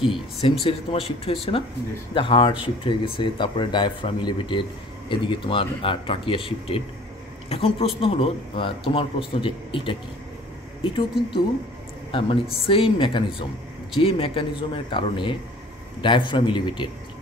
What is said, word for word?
কি সেম সাইডে তোমার শিফট হয়েছে না, দ্য হার্ট শিফট হয়ে গেছে, তারপরে ডায়াফ্রাম এলিভেটেড, এদিকে তোমার ট্রাকিয়া শিফটেড। এখন প্রশ্ন হলো তোমার প্রশ্ন যে এটা কি, এটাও কিন্তু মানে সেম মেকানিজম, যে মেকানিজমের কারণে ডায়াফ্রাম এলিভেটেড